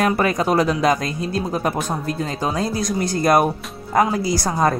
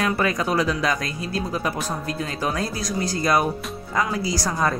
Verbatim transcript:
Siyempre, katulad ng dati, hindi magtatapos ang video na ito na hindi sumisigaw ang nag-iisang hari